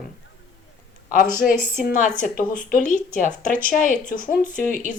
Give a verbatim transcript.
а вже з сімнадцятого століття втрачає цю функцію із